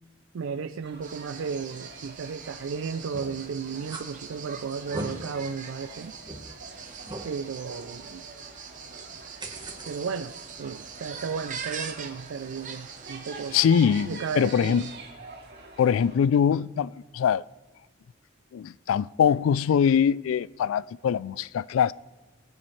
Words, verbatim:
merecen un poco más de, quizás, de talento o de entendimiento musical para poder llevarlo a cabo, me parece. Pero, pero bueno, está, está bueno, está bueno conocer un poco sí, de cada pero por ejemplo, por ejemplo yo, o sea, tampoco soy eh, fanático de la música clásica.